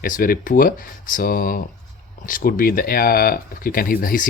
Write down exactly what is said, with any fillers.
is very poor, so it could be the air, you can hear the hissing